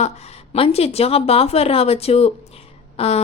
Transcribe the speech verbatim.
మంచి job offer రావచ్చు.